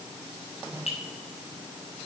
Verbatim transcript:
(no speech)